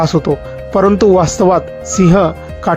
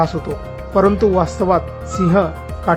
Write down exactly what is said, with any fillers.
त्रास होतो, परंतु वास्तवात सिंह